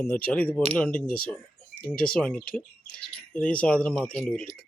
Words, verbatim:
എന്ന് വെച്ചാൽ ഇതുപോലെ രണ്ട് ഇഞ്ചസ് വാങ്ങും. ഇഞ്ചസ് വാങ്ങിയിട്ട് ഇത് ഈ സാധനം മാത്രം ഊരെടുക്കുക.